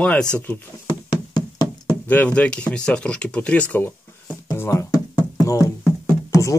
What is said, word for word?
Мається тут, де в деяких місцях трошки потріскало, не знаю, но по звуку